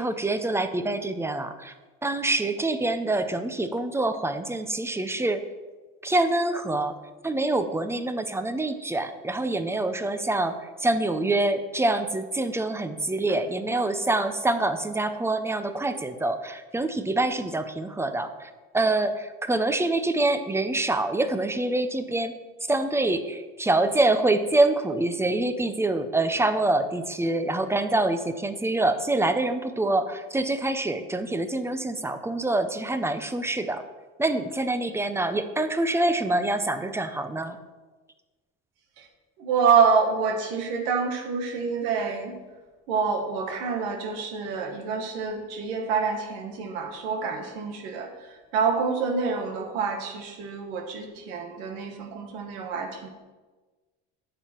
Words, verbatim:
然后直接就来迪拜这边了。当时这边的整体工作环境其实是偏温和，它没有国内那么强的内卷，然后也没有说像像纽约这样子竞争很激烈，也没有像香港、新加坡那样的快节奏。整体迪拜是比较平和的。呃，可能是因为这边人少，也可能是因为这边相对条件会艰苦一些，因为毕竟呃沙漠地区，然后干燥一些，天气热，所以来的人不多，所以最开始整体的竞争性小，工作其实还蛮舒适的。那你现在那边呢？也当初是为什么要想着转行呢？我我其实当初是因为我我看了，就是一个是职业发展前景嘛，是我感兴趣的。然后工作内容的话，其实我之前的那份工作内容我还挺